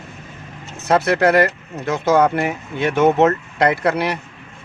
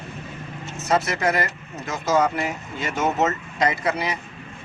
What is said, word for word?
सबसे पहले दोस्तों आपने ये दो बोल्ट टाइट करने हैं।